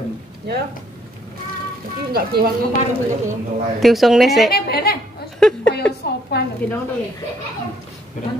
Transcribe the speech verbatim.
Ya. Iki enggak diwangi-wangi dulu. Diusung nih sih. Kayak sopan gitu dong tuh.